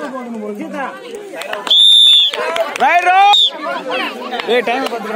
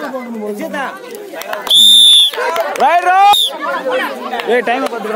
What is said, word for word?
time